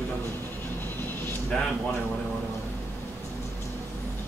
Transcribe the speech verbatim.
Damn, one, one, one, one.